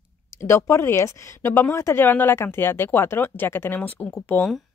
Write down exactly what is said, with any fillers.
dos por diez, nos vamos a estar llevando la cantidad de cuatro, ya que tenemos un cupón